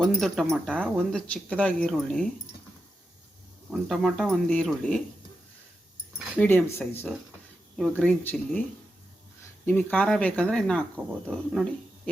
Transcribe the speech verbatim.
ಒಂದು ಟೊಮಟ, ಒಂದು ಚಿಕ್ಕದಾಗಿ ಈರುಳ್ಳಿ, ಒಂದು ಟೊಮಟ, ಒಂದು ಈರುಳ್ಳಿ ಮೀಡಿಯಮ್ ಸೈಜು, ಇವಾಗ ಗ್ರೀನ್ ಚಿಲ್ಲಿ, ನಿಮಗೆ ಖಾರ ಬೇಕಂದರೆ ಇನ್ನೂ ಹಾಕ್ಕೋಬೋದು ನೋಡಿ.